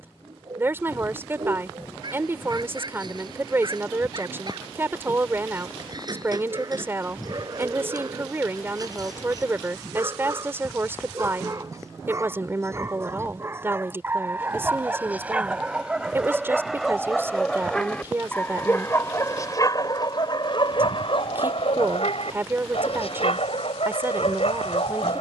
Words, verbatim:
There's my horse, goodbye. And before Missus Condiment could raise another objection, Capitola ran out, sprang into her saddle, and was seen careering down the hill toward the river as fast as her horse could fly. It wasn't remarkable at all, Dolly declared, as soon as he was gone. It was just because you said that on the piazza that night. Keep cool, have your wits about you. I said it in the water when